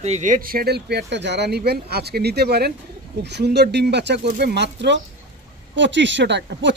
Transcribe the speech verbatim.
তো এই রেড শ্যাডেল পেয়ারটা যারা নেবেন আজকে নিতে পারেন, খুব সুন্দর ডিম বাচ্চা করবে মাত্র পঁচিশশো টাকা।